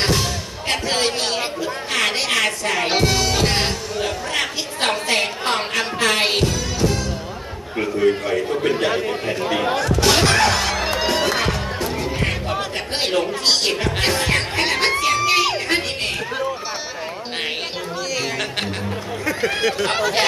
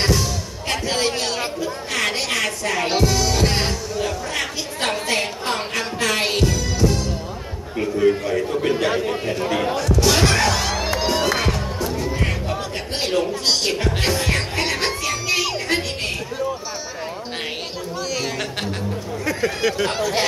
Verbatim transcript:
กระเทยมีให้พึ่งพาได้อาศัยเหลือพระพิษสองแสงอ่องอัมภัยกระเทยไทยก็เป็นใหญ่ในแผ่นดินก็มันกระเทยหลงที่เสียงอะไรมันเสียงไงนะนี่เองไหน